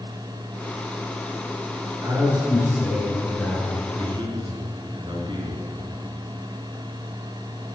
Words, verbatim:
How does he say that he believes? No, do you?